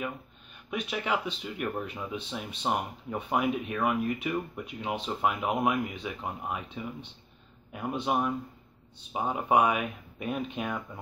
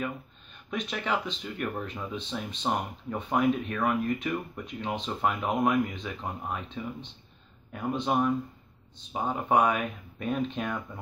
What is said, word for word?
please check out the studio version of this same song. You'll find it here on YouTube, but you can also find all of my music on iTunes, Amazon, Spotify, Bandcamp, and